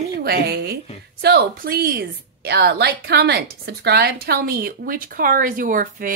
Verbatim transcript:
Anyway, so please uh, like, comment, subscribe. Tell me which car is your favorite.